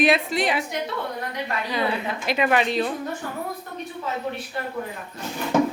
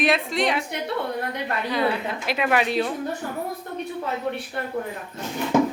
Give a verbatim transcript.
seriously আসছে তো ওনাদের বাড়িও এটা এটা বাড়িও সুন্দর সমস্ত কিছু পয় পরিষ্কার করে রাখা